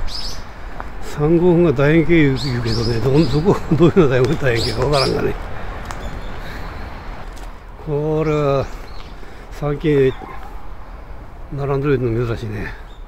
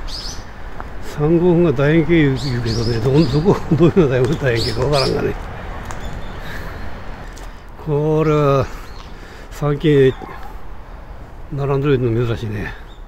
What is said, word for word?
さんごうが楕円形言うけどね、ど、どこ、どういうのだよ、楕円形かわからんがね。これは、最近、並んでるの珍しいね。